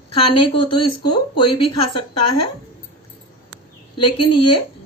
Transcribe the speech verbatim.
खाने को तो इसको कोई भी खा सकता है, लेकिन ये